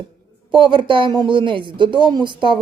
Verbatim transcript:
Повертаємо млинець додому, ставимо